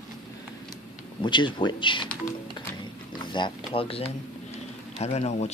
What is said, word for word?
Which is which? Okay, that plugs in. How do I know which